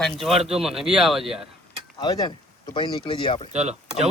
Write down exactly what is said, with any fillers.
જોડ તો મને બી આવે છે યાર. આવે છે ને તો પછી નીકળી જઈએ આપણે. ચલો.